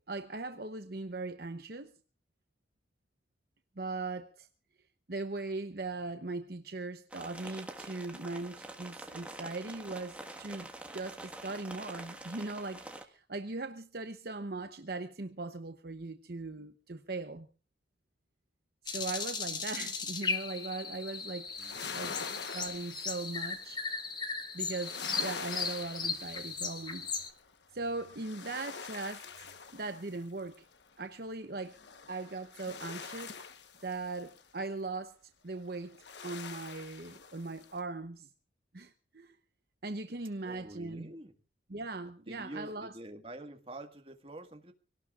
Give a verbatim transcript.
Like I have always been very anxious, but the way that my teachers taught me to manage this anxiety was to just study more. You know, like like you have to study so much that it's impossible for you to to fail. So I was like that, you know, like I I was like, like studying so much because yeah, I had a lot of anxiety problems. So in that test, that didn't work. Actually, like I got so anxious that I lost the weight on my on my arms, and you can Oh, imagine. really? Yeah, Did yeah, I you did lost. the violin fall to the floor or something?